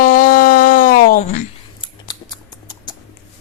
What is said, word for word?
ఓం